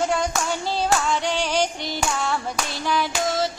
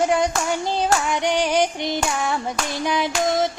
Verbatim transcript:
શનિવારે શ્રી રામજીના દૂત